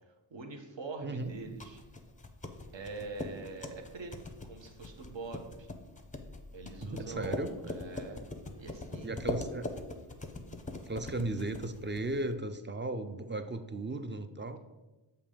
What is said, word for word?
O uniforme uhum. deles é, é preto, como se fosse do Bob. Eles usam... Sério? É, e, assim, e aquelas, é, aquelas camisetas pretas, tal, vai coturno e tal.